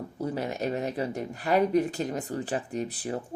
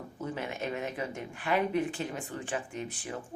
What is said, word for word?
Uymayan evine gönderin. Her bir kelimesi uyacak diye bir şey yok.